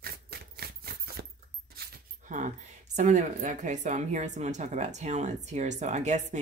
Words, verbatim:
Huh. Some of them, okay, so I'm hearing someone talk about talents here. So I guess